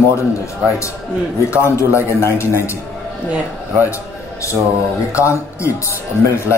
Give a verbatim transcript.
Modern day, right? Mm. We can't do like in nineteen ninety. Yeah. Right? So we can't eat milk like